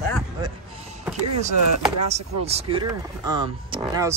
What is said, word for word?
that, but here is a Jurassic World scooter. Um, and I was